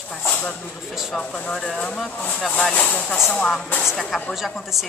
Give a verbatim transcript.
Participando do Festival Panorama, com o trabalho Plantação Árvores, que acabou de acontecer